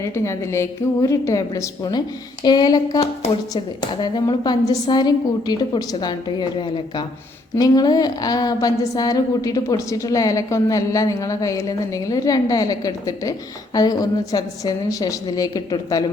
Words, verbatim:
എന്നിട്ട് ഞാൻ ഇതിലേക്ക് ഒരു ടേബിൾ സ്പൂണ് ഏലക്ക പൊടിച്ചത്, അതായത് നമ്മൾ പഞ്ചസാരയും കൂട്ടിയിട്ട് പൊടിച്ചതാണ് കേട്ടോ ഈ ഒരു ഏലക്ക. നിങ്ങൾ പഞ്ചസാര കൂട്ടിയിട്ട് പൊടിച്ചിട്ടുള്ള ഏലക്ക ഒന്നല്ല നിങ്ങളുടെ കയ്യിൽ നിന്നുണ്ടെങ്കിൽ ഒരു രണ്ട് ഏലക്ക എടുത്തിട്ട് അത് ഒന്ന് ചതച്ചതിന് ശേഷം ഇതിലേക്ക് ഇട്ട് കൊടുത്താലും